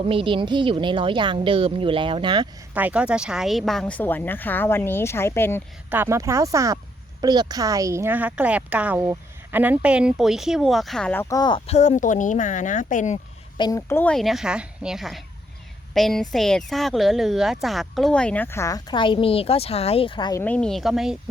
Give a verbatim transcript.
มีดินที่อยู่ในล้อยางเดิมอยู่แล้วนะไต่ก็จะใช้บางส่วนนะคะวันนี้ใช้เป็นกาบมะพร้าวสับเปลือกไข่นะคะแกลบเก่าอันนั้นเป็นปุ๋ยขี้วัวค่ะแล้วก็เพิ่มตัวนี้มานะเป็นเป็นกล้วยนะคะเนี่ยค่ะเป็นเศษซากเหลือๆจากกล้วยนะคะใครมีก็ใช้ใครไม่มีก็ไม่